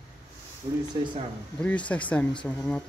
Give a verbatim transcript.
bir yuz sakson ming. bir yuz sakson ming so'm hurmatli